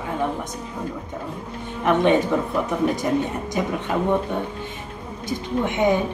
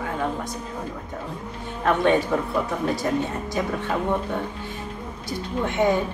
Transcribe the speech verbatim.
على الله سبحانه وتعالى. الله يجبر خاطرنا جميعا، جبر خواطر جت وحال